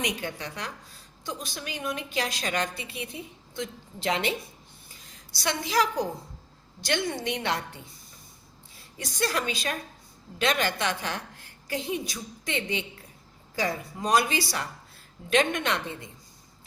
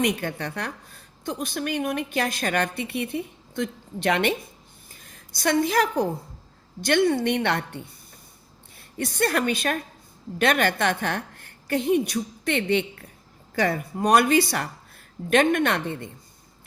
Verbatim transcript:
नहीं करता था, तो उस समय इन्होंने क्या शरारती की थी तो जाने। संध्या को जल्द नींद आती, इससे हमेशा डर रहता था कहीं झुकते देख कर मौलवी साहब दंड ना दे दे।